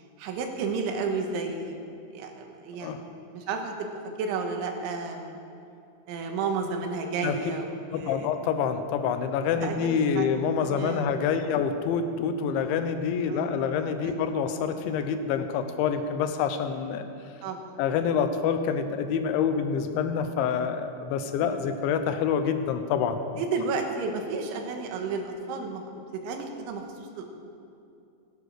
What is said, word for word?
حاجات جميلة أوي زي ي يعني آه. مش عارفة هتبقى فاكرها والّا لأ، آآ ماما زمانها جاية أكيد طبعًا، و آه طبعًا، طبعًا، الأغاني الأغاني دي بتاعة ماما زمانها زمان. جاية وتوت، توت والأغاني دي لأ، إمم. الأغاني دي برضه أثّرت فينا جدًا كأطفال، يمكن بس عشان طبعًا. أغاني الأطفال كانت قديمة أوي بالنسبة لنا، ف بس لأ، ذكرياتها حلوة جدًا طبعًا. ليه دلوقتي ما فيش أغاني أ للأطفال ما هو بتتعمل كده مخصوص لل